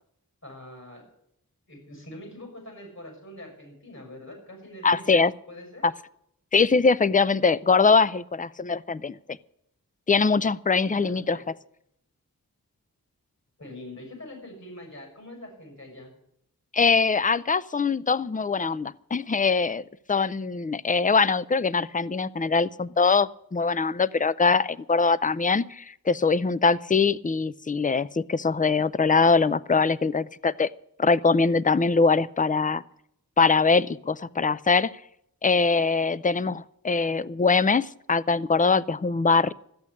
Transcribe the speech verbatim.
Ah, eh, si no me equivoco, está en el corazón de Argentina, ¿verdad? Casi en el Así es. límite, ¿puede ser? Así. Sí, sí, sí, efectivamente. Córdoba es el corazón de Argentina, sí. Tiene muchas provincias limítrofes. Qué lindo. ¿Y qué tal es el clima allá? ¿Cómo es la gente allá? Eh, acá son todos muy buena onda. Eh, son, eh, bueno, creo que en Argentina en general son todos muy buena onda, pero acá en Córdoba también te subís a un taxi y si le decís que sos de otro lado, lo más probable es que el taxista te recomiende también lugares para, para ver y cosas para hacer. Eh, tenemos eh, Güemes, acá en Córdoba, que es un bar